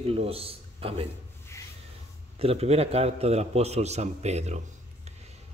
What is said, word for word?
siglos. Amén. De la primera carta del apóstol San Pedro.